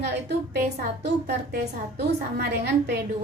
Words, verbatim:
Tanggal itu P satu per T satu sama dengan P dua